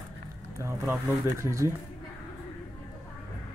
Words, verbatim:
यहाँ पर आप लोग देख लीजिए।